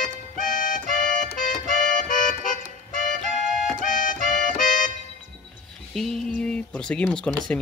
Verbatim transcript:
Y proseguimos con ese